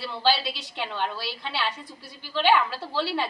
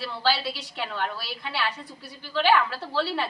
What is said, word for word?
যে মোবাইল দেখিস কেন, আর ও এখানে আসে চুপি চুপি করে, আমরা তো বলি না